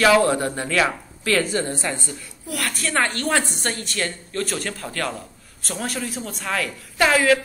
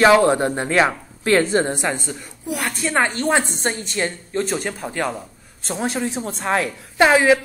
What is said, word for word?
幺儿的能量变热能散失。哇，天哪！一万只剩一千，有九千跑掉了，转换效率这么差哎，大约